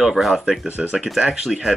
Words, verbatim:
over how thick this is. Like, it's actually heavy.